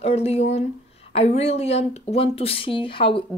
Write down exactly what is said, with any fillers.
early on. I really want to see how